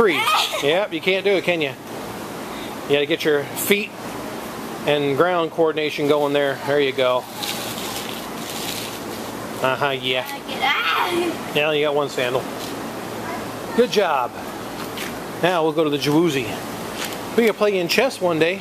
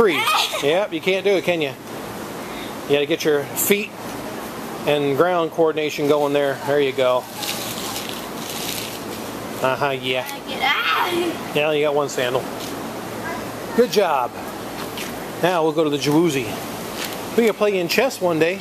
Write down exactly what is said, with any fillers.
Yep, you can't do it, can you? You gotta get your feet and ground coordination going there. There you go. Uh-huh, yeah. Yeah, you got one sandal. Good job. Now we'll go to the jacuzzi. We're gonna play in chess one day.